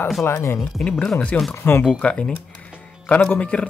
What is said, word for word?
salahnya ini. Ini bener nggak sih untuk membuka ini? Karena gue mikir